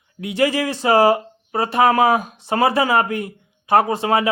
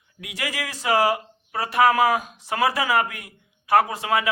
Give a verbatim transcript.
DJ જેવી પ્રથામાં સમર્થન આપી ઠાકોર સમાજના